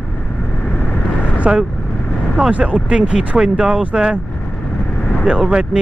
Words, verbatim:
So nice little dinky twin dials there, little red